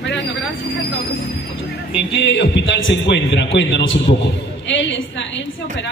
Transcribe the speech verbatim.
Bueno, gracias a todos. ¿En qué hospital se encuentra? Cuéntanos un poco. Él está, él se opera.